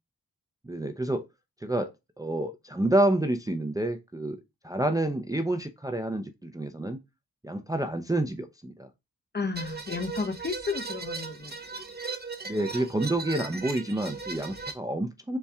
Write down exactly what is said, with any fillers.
네네. 그래서 제가 어 장담 드릴 수 있는데 그 잘하는 일본식 카레 하는 집들 중에서는 양파를 안 쓰는 집이 없습니다. 아 양파가 필수로 들어가는군요. 네. 그게 건더기에는 안 보이지만 그 양파가 엄청